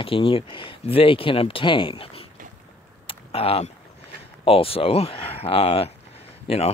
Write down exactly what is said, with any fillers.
you, they can obtain. Um, also, uh, you know,